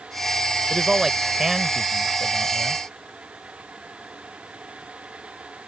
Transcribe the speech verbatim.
It is all like hand disease, they don't, you know?